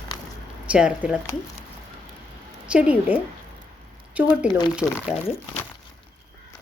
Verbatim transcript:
ചേർത്തിളക്കി ചെടിയുടെ ചുവട്ടിൽ ഒഴിച്ചു കൊടുത്താൽ